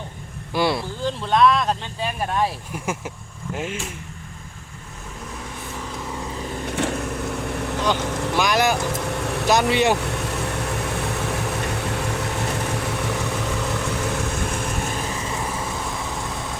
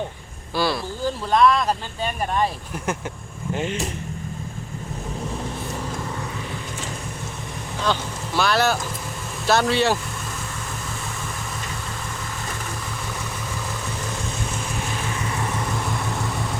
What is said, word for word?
มือนบุลากันแม่นแตงก็ได้เอามาแล้วจานเวียง